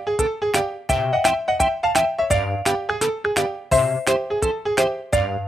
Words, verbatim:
(no speech)